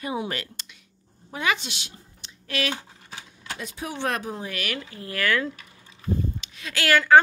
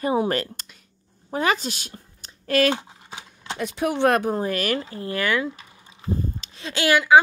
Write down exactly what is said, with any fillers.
helmet. Well, that's a sh eh. Let's put rubber in, and, and I'm